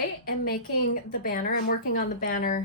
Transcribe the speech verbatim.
I am making the banner. I'm working on the banner